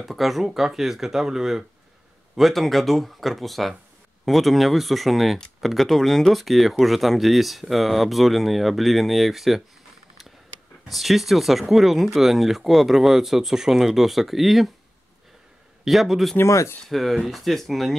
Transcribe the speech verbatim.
Покажу, как я изготавливаю в этом году корпуса. Вот у меня высушенные подготовленные доски. Я их уже там, где есть э, обзоленные, обливенные, я их все счистил, сошкурил. Ну, то они легко обрываются от сушеных досок. И я буду снимать, э, естественно, не